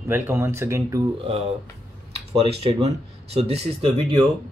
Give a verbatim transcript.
Welcome once again to uh, Forex Trade One. So this is the video